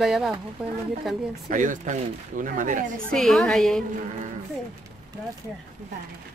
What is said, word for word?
Allá abajo podemos ir también, sí. Ahí donde están unas maderas. Sí, ahí. Ah. Sí, gracias. Bye.